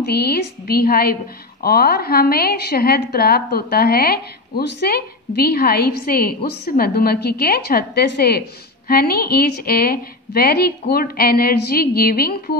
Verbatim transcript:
This beehive, और हमें शहद प्राप्त होता है उस बीहाइव से, उस मधुमक्खी के छत्ते से। Honey is a very good energy giving food.